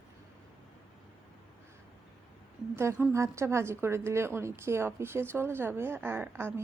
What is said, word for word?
তো এখন ভাতটা ভাজি করে দিলে উনি খেয়ে অফিসে চলে যাবে, আর আমি